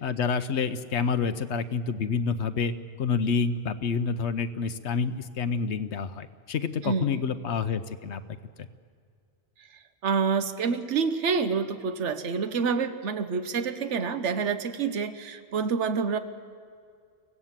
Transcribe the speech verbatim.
আ যারা আসলে স্ক্যামার রয়েছে তারা কিন্তু বিভিন্নভাবে কোনো লিঙ্ক বা বিভিন্ন ধরনের কোনো স্কামিং স্ক্যামিং লিঙ্ক দেওয়া হয়। সেক্ষেত্রে কখনো হুম। এগুলো পাওয়া হয়েছে কিনা আপনার ক্ষেত্রে? আ স্ক্যামিং লিঙ্ক হ্যাঁ, এগুলো তো প্রচুর আছে। এগুলো কিভাবে মানে ওয়েবসাইটে থেকে না দেখা যাচ্ছে কি যে বন্ধু-বান্ধবরা